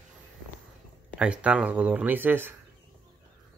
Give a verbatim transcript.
Ahí están las codornices.